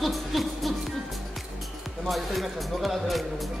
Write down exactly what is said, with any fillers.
엠마 이따 이거 잘 너가 나 들어야 되는 거.